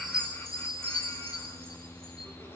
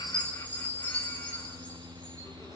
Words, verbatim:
(no speech)